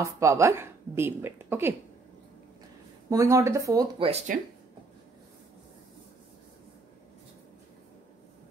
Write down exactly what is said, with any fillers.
half power beam width. Okay. Moving on to the fourth question.